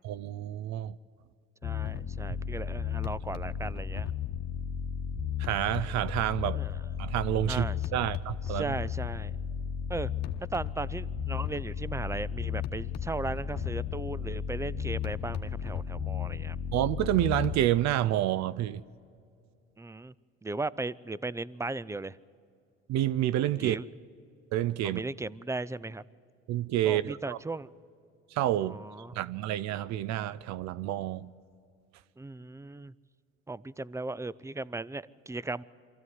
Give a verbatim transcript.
อ๋อ ใช่ ๆ พี่ก็เลย เออ อะ รอก่อนแล้วกัน อะไรเงี้ย หา หาทางแบบ เออ หาทางลง อา ชีวิตไชด้เนาะ ตอนนั้น ่ ๆ ๆ เออ แล้วตอน ตอนที่น้องเรียนอยู่ที่มหาลัยอะ มีแบบไปเช่าร้านหนังสือการ์ตูน หรือไปเล่นเกมอะไรบ้างไหมครับ แถว แถวมอ อะไรเงี้ยครับ? อ๋อ มันก็จะมีร้านเกมหน้ามออะพี่ อืม หรือว่าไป หรือไปเน้นบาสอย่างเดียวเลย? มี มีไปเล่นเกหรือ ม ไปเล่นเกอ๋อ ม มีเล่นเกมได้ใช่ไหมครับ? เล่นเกม อ๋อพีแ่ล้วกตอ็นช่วง เช่าอ๋อ หนัง อะไรเงี้ยครับพี่ หน้า แถวหลังมอ อืม อ๋อ พี่จำได้ว่า เออ พี่ก็มาเนี่ย กิจกรรม